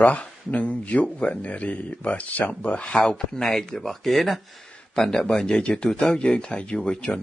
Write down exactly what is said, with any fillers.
đó nâng dụ vậy này thì bà chẳng bà hào này cho bà kế đó bạn đã bà nhớ cho tôi tao dương thầy dụ về chuẩn